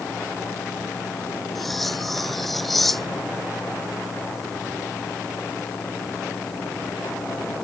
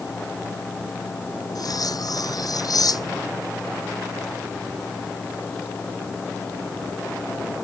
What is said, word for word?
(no speech)